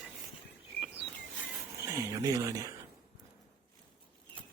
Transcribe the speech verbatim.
นี่อยู่นี่เลยเนี่ย